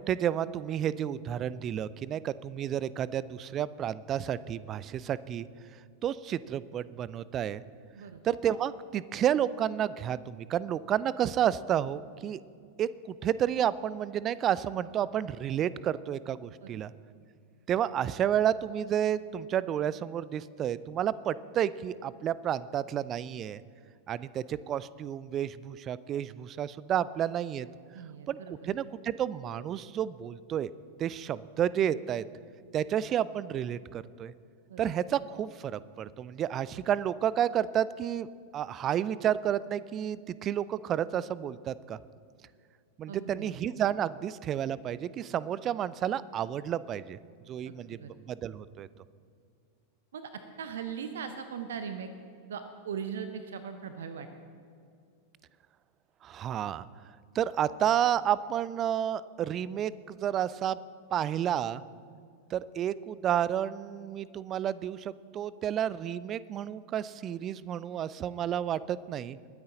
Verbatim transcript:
ते जेव्हा तुम्ही हे जे उदाहरण दिलं, की नाही का तुम्ही जर एखाद्या दुसऱ्या प्रांतासाठी, भाषेसाठी तोच चित्रपट बनवताय, तर तेव्हा तिथल्या लोकांना घ्या तुम्ही. कारण लोकांना कसं असतं हो, की एक कुठेतरी आपण म्हणजे नाही का असं म्हणतो आपण रिलेट करतो एका गोष्टीला. तेव्हा अशा वेळेला तुम्ही जे तुमच्या डोळ्यासमोर दिसतंय, तुम्हाला पटतंय की आपल्या प्रांतातला नाहीये आणि त्याचे कॉस्ट्यूम, वेशभूषा, केशभूषा सुद्धा आपल्या नाहीयेत. पण कुठे ना कुठे तो माणूस जो बोलतोय, ते शब्द जे येतायत, त्याच्याशी आपण रिलेट करतोय. तर ह्याचा खूप फरक पडतो. म्हणजे अशी कारण लोकं काय करतात, की अ, हाही विचार करत नाही, की तिथली लोकं खरंच असं बोलतात का? म्हणजे त्यांनी ही जाण अगदीच ठेवायला पाहिजे, की समोरच्या माणसाला आवडलं पाहिजे. जोही म्हणजे ब बरोबर. बदल होतोय तो. मग आत्ता हल्लीचा असा कोणता रिमेक जो ओरिजिनलपेक्षा पण प्रभावी वाटतो? हां. तर आता आपण रिमेक जर असा पाहिला, तर एक उदाहरण मी तुम्हाला देऊ शकतो. त्याला रिमेक म्हणू का सीरीज म्हणू असं मला वाटत नाही.